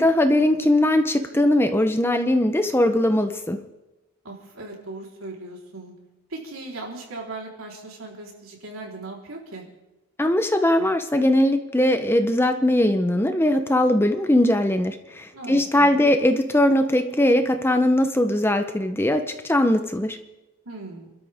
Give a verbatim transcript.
haberin kimden çıktığını ve orijinalliğini de sorgulamalısın. Of, evet, doğru söylüyorsun. Peki yanlış bir haberle karşılaşan gazeteci genelde ne yapıyor ki? Yanlış haber varsa genellikle e, düzeltme yayınlanır ve hatalı bölüm güncellenir. A! Dijitalde editör not ekleyerek hatanın nasıl düzeltildiği açıkça anlatılır. Hımm.